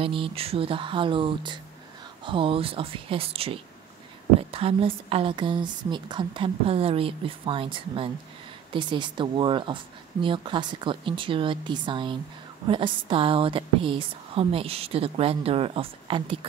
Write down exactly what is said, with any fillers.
journey through the hollowed halls of history, where timeless elegance meets contemporary refinement. This is the world of neoclassical interior design, where a style that pays homage to the grandeur of antiquity